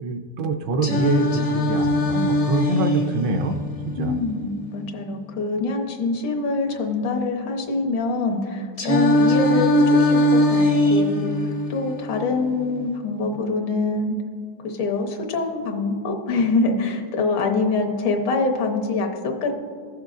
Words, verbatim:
이 또 저를 이해해 주지 않나 뭐 그런 생각이 좀 드네요 진짜. 음 맞아요. 그냥 진심을 전달을 하시면 어 이해를 해 주실 것 같고 또 다른 방법으로는 글쎄요 수정 방법? 어 아니면 재발 방지 약속 같